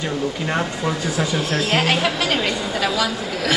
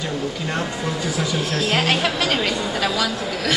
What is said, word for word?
You're looking at for two sessions. Yeah, I have many races that I want to do.